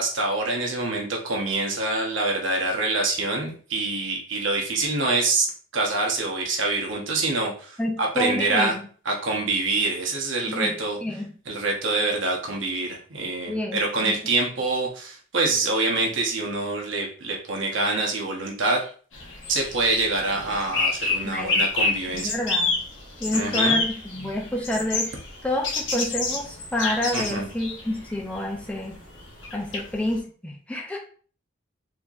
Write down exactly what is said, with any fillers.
hasta ahora en ese momento comienza la verdadera relación y, y lo difícil no es casarse o irse a vivir juntos, sino El aprender convivir. a, a convivir. Ese es el Mm, reto, sí, el reto de verdad, convivir. Eh, sí, pero con el sí. tiempo, pues obviamente si uno le, le pone ganas y voluntad, se puede llegar a, a hacer una buena Es convivencia. verdad. Tienes toda Ujú, la razón. Voy a escuchar de todos tus consejos para ujú. ver si consigo a ese, a ese príncipe.